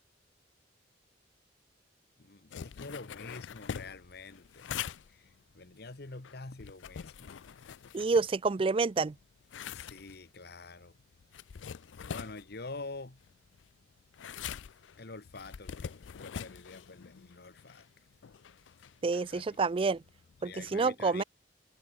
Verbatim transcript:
Es lo mismo realmente. Vendría siendo casi lo mismo. Y se complementan. Sí, claro. Bueno, yo el olfato, preferiría perder el olfato. Sí, sí, yo también. Porque si no, comer.